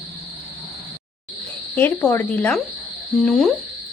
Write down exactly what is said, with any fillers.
এরপর দিলাম নুন